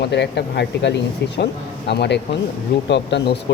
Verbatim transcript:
আমাদের একটা vertical incision আমার এখন রুট অফ দ্য নোজ